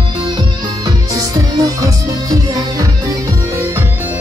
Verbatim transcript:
Just a little cosmic